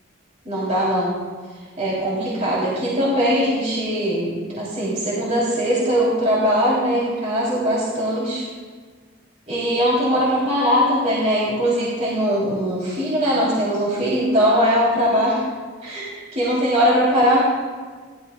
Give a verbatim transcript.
Não dá não, é complicado. Aqui também a gente, assim, de segunda a sexta eu trabalho, né, em casa bastante. E eu não tenho hora para parar também, né? Inclusive tenho um, um filho, né? Nós temos um filho, então é um trabalho que não tem hora para parar.